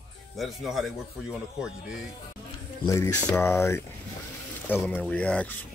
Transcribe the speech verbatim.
Let us know how they work for you on the court, you dig? Ladies side, Element Reacts,